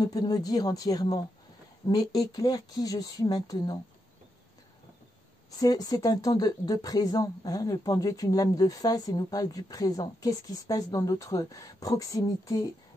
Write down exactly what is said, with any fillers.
ne peux me dire entièrement, mais éclaire qui je suis maintenant. C'est un temps de, de présent. Hein. Le pendu est une lame de face et nous parle du présent. Qu'est-ce qui se passe dans notre proximité